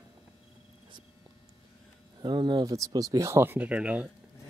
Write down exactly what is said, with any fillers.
I don't know if it's supposed to be haunted or not.